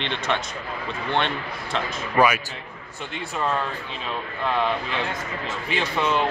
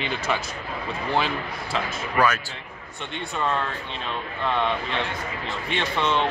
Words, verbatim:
need a touch with one touch. Right. Okay? So these are, you know, uh, we have, you know, V F O.